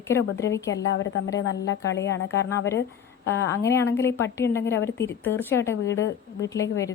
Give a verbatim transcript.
ഒരിക്കലും ഉപദ്രവിക്കല്ല. അവർ തമ്മിൽ നല്ല കളിയാണ്. കാരണം അവർ അങ്ങനെയാണെങ്കിൽ ഈ പട്ടി ഉണ്ടെങ്കിൽ അവർ തീർച്ചയായിട്ടും വീട് വീട്ടിലേക്ക് വരും.